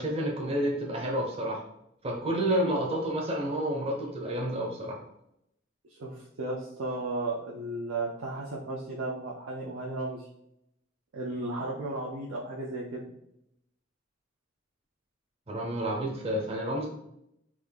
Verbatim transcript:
شايف إن الكوميديا دي بتبقى حلوة بصراحة، فكل لقطاته مثلًا هو ومراته بتبقى جامدة أوي بصراحة. شُفت يا اسطى ال بتاع حسن حسني ده وه هاني وهاني رمزي، الحرامي والعبيط أو حاجة زي كده. حرامي والعبيط في في هاني رمزي؟